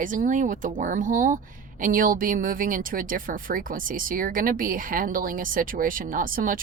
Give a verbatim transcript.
surprisingly with the wormhole, and you'll be moving into a different frequency. So you're going to be handling a situation not so much